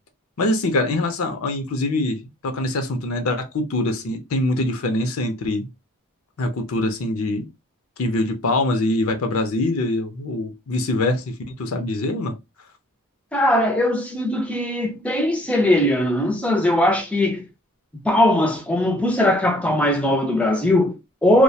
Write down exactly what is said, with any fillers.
Mas assim, cara, em relação, a, inclusive, tocando nesse assunto, né, da cultura, assim, tem muita diferença entre a cultura, assim, de quem veio de Palmas e vai para Brasília, ou vice-versa, enfim, tu sabe dizer ou não? Cara, eu sinto que tem semelhanças. Eu acho que Palmas, como por ser a capital mais nova do Brasil,